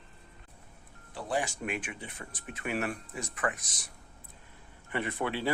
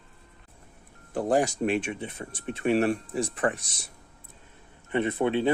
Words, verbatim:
The last major difference between them is price. one hundred forty dollars